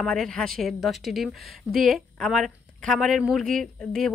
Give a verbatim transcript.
খামারের হাঁসের দশটি ডিম দিয়ে আমার খামারের মুরগি দিয়ে